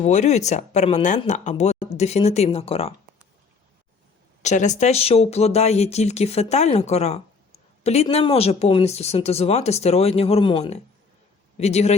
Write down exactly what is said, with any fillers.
утворюється перманентна або дефінітивна кора. Через те, що у плода є тільки фетальна кора, плід не може повністю синтезувати стероїдні гормони. Відіграє